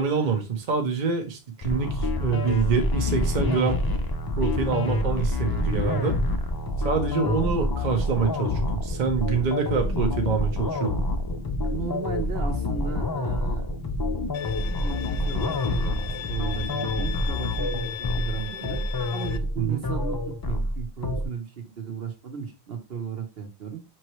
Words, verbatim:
almamıştım. Sadece işte günlük bir yetmiş seksen gram protein alma falan istenildi genelde. Sadece onu karşılamaya çalışıyordum. Sen günde ne kadar protein almaya çalışıyordun? Normalde aslında ama bunun hesabını tutmuyorum. Çünkü profesyonel bir şekilde de uğraşmadığım için natural olarak da yapıyorum.